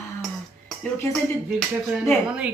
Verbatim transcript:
이렇게 해서 이제 밀가루는 네.